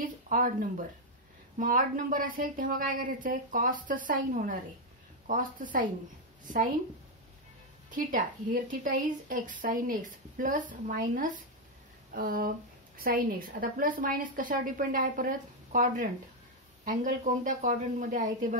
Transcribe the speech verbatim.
Is odd number. मग odd number असेल तेव्हा काय करायचंय, कॉसचं साईन होणार आहे. कॉसचं sine sine theta, here theta is x, sine x plus minus sine x. आता प्लस मायनस कशावर डिपेंड आहे, परत क्वाड्रंट, अँगल कोणत्या क्वाड्रंट मध्ये आहे ते